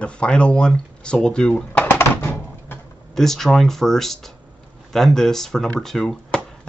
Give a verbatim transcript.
the final one. So we'll do this drawing first, then this for number two,